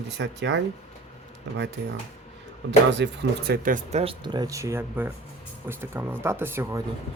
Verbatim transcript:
сімдесят Ti. Давайте я одразу впхну в цей тест теж. До речі, якби ось така в нас дата сьогодні.